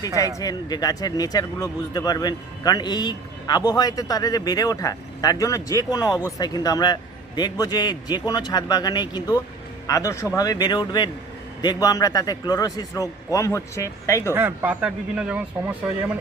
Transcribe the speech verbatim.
চাইছেন যে গাছের নেচারগুলো বুঝতে পারবেন, কারণ এই আবহাওয়াতে তাদের বেড়ে ওঠা, তার জন্য যে কোনো অবস্থায় কিন্তু আমরা দেখবো যে যে কোনো ছাদ বাগানেই কিন্তু আদর্শভাবে বেড়ে উঠবে। দেখবো আমরা তাতে ক্লোরোসিস রোগ কম হচ্ছে, তাই তো? হ্যাঁ, পাতার বিভিন্ন যখন সমস্যা হয়ে যায়, যেমন